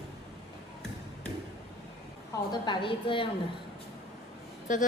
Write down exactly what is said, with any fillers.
好的，摆例这样的。